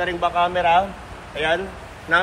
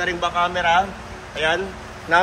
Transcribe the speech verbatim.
ring back camera. Ayan.